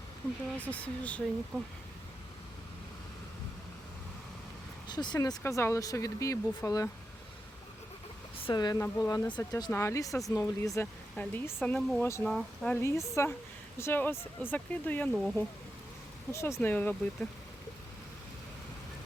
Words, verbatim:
Одразу свіженько. Щось і не сказали, що відбій був, але сирена була не затяжна. Аліса знов лізе. Аліса, не можна. Аліса вже ось закидує ногу. Ну що з нею робити?